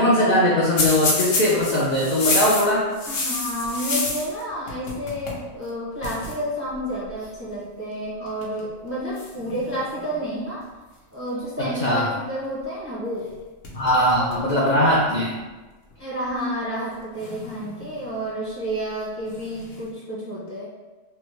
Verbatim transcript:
कौन सा गाने पसंद है और किसके पसंद है, तुम बताओ थोड़ा। हाँ, मुझे ना ऐसे क्लासिकल सॉन्ग ज़्यादा अच्छे लगते हैं, और मतलब पूरे क्लासिकल नहीं, हाँ जो सेमी अच्छा क्लासिकल होते हैं ना वो। हाँ मतलब राहत के। रहा राहत फतेह अली खान के और श्रेया के भी कुछ कुछ होते हैं।